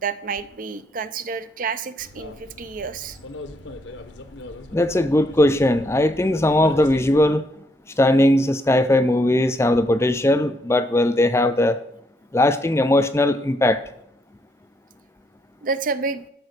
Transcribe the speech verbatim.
that might be considered classics in fifty years? That's a good question. I think some of the visual stunning sci-fi movies have the potential, but well, they have the lasting emotional impact. That's a big